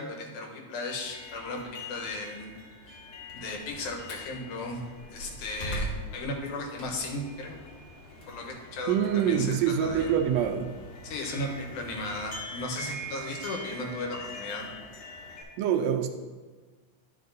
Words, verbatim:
Era muy Flash, alguna película de, de Pixar, por ejemplo. Este, hay una película que se llama Sing, creo, por lo que he escuchado. Mm, también se sí, es una película de... animada. Sí, es una película animada. No sé si la has visto porque yo no tuve la oportunidad. No,